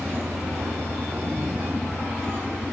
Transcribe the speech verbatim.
(no speech)